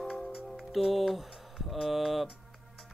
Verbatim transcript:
तो